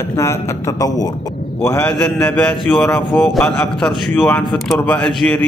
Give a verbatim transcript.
أثناء التطور. وهذا النبات يعرف الأكثر شيوعا في التربة الجيرية